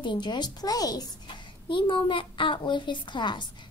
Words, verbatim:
dangerous place. Nemo met out with his class.